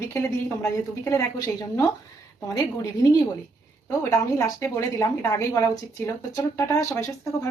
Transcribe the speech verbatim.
বিকেলে দিই, তোমরা যেহেতু বিকেলে দেখো সেই জন্য তোমাদের গুড ইভিনিংই বলি। তো ওটা আমি লাস্টে বলে দিলাম, এটা আগেই বলা উচিত ছিল। তো চলো টাটা, সবাই সুস্থ থাকো।